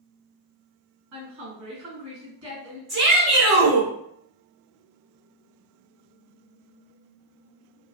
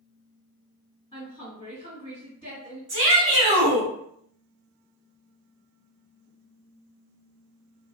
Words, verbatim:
I'm hungry, hungry to death, and damn you!